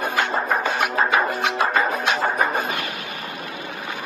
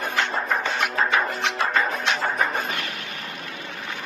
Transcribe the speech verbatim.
(no speech)